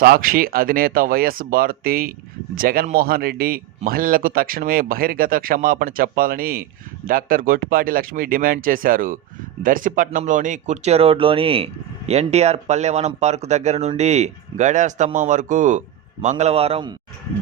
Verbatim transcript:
సాక్షి అధినేత వైఎస్ భారతి జగన్మోహన్ రెడ్డి మహిళలకు తక్షణమే బహిర్గత క్షమాపణ చెప్పాలని డాక్టర్ గొట్టిపాటి లక్ష్మి డిమాండ్ చేశారు. దర్శిపట్నంలోని కుర్చే రోడ్లోని ఎన్టీఆర్ పల్లెవనం పార్కు దగ్గర నుండి గడియార స్తంభం వరకు మంగళవారం